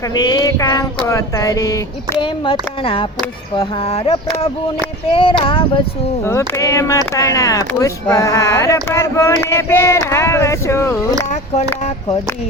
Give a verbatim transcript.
વેકાંકોતરે પ્રેમ તણા પુષ્પહાર પ્રભુને પહેરાવશું પ્રેમ તણા પુષ્પહાર પ્રભુને પહેરાવશું લાખ લાખ દી